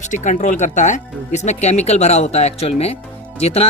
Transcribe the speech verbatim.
Stick control करता है, इसमें केमिकल भरा होता है एक्चुअल में। जितना